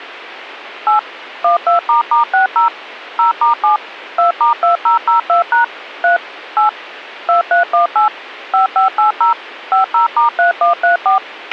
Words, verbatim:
(no speech)